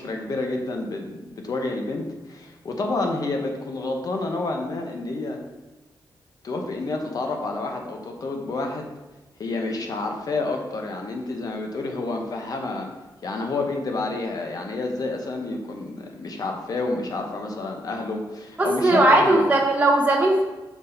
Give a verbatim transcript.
كبيره جدا بتواجه البنت، وطبعا هي بتكون غلطانه نوعا ما ان هي توافق ان هي تتعرف على واحد او ترتبط بواحد هي مش عارفاه اكتر. يعني انت زي ما بتقولي هو مفهمها، يعني هو بيكذب عليها، يعني هي ازاي اساسا يكون مش عارفاه ومش عارفه مثلا اهله؟ بص عادي، لو زميل